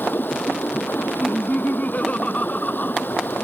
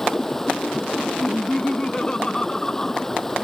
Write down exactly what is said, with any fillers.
(no speech)